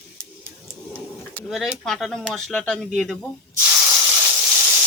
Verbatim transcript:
এবার এই ফাটানো মশলাটা আমি দিয়ে দেবো।